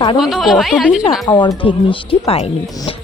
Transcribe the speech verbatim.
কারণ গতদিন না অর্ধেক মিষ্টি পাইনি।